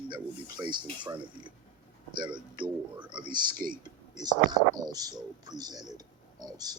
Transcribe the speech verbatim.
that will be placed in front of you, that a door of escape is not also presented also.